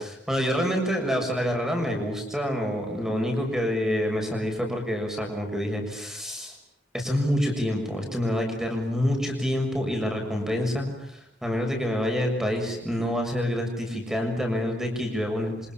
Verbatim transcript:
Bueno, yo realmente, la, o sea, la carrera me gusta, no, lo único que me salí fue porque, o sea, como que dije, esto es mucho tiempo, esto me va a quitar mucho tiempo y la recompensa, a menos de que me vaya del país, no va a ser gratificante, a menos de que yo haga una